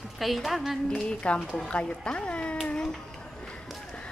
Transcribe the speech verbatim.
Kayutangan. Di Kampung Kayutangan.